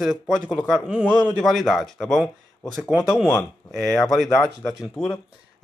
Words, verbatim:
você pode colocar um ano de validade, tá bom? Você conta um ano, é a validade da tintura.